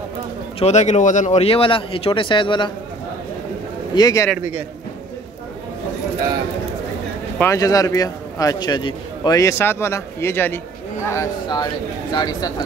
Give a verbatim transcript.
चौदह किलो वज़न। और ये वाला, ये छोटे साइज़ वाला, ये क्या रेट भी क्या? पाँच हज़ार रुपया। अच्छा जी। और ये सात वाला, ये जाली साढ़े साढ़े सात